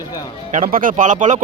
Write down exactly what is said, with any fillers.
ఎడం పక్క పళ్ళ పళ్ళ